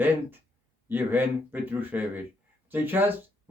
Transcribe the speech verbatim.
Євген Петрушевич. В цей час